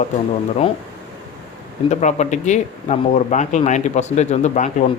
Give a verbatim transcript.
பார்த்து வந்து வந்துடும். இந்த ப்ராப்பர்ட்டிக்கு நம்ம ஒரு பேங்க்கில் நைன்ட்டி பர்சன்டேஜ் வந்து பேங்க் லோன்